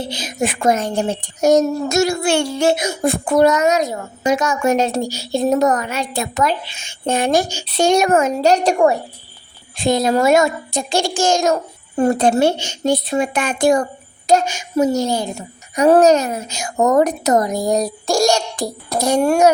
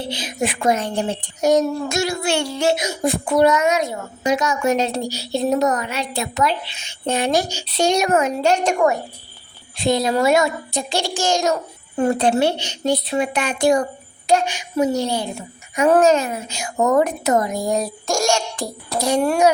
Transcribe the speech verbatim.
സ്കൂളാണ് എൻ്റെ മെച്ചം. എന്തൊരു വലിയ സ്കൂളാണെന്നറിയോ. ഒരു കാക്കുവിൻ്റെ അടുത്ത് ഇരുന്ന് ബോറടിച്ചപ്പോൾ ഞാൻ സീലമോൻ്റെ അടുത്ത് പോയി. സീലമോൻ ഒറ്റക്ക് ഇരിക്കുകയായിരുന്നു. മുത്തമ്മ നിസ്മത്താത്തി ഒക്കെ മുന്നിലായിരുന്നു. അങ്ങനെ അങ്ങനെ ഓഡിറ്റോറിയത്തിലെത്തി. എന്നുള്ള